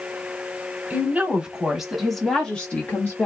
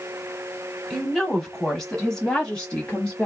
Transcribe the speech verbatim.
You know, of course, that his Majesty comes